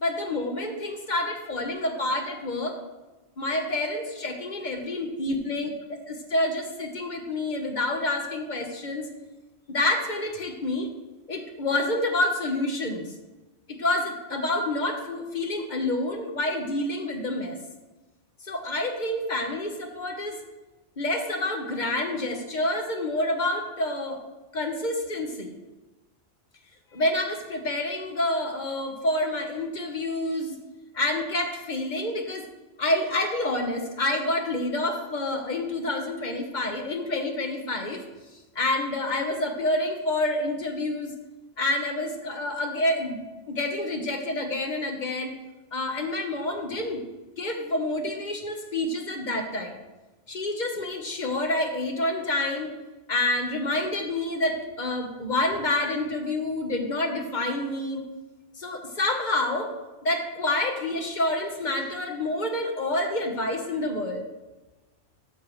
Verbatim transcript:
But the moment things started falling apart at work, my parents checking in every evening, my sister just sitting with me without asking questions, that's when it hit me. It wasn't about solutions. It was about not feeling alone while dealing with the mess. So I think family support is less about grand gestures and more about uh, consistency. When I was preparing uh, uh, for my interviews and kept failing, because I, I'll be honest, I got laid off uh, in two thousand twenty-five, in twenty twenty-five, and uh, I was appearing for interviews and I was uh, again getting rejected again and again, uh, and my mom didn't give motivational speeches at that time. She just made sure I ate on time and reminded me that uh, one bad interview did not define me. So somehow that quiet reassurance mattered more than all the advice in the world.